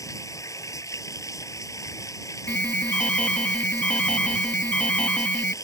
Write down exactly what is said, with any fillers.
(no speech)